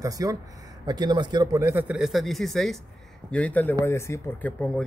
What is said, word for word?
Aquí nada más quiero poner estas, estas dieciséis y ahorita le voy a decir por qué pongo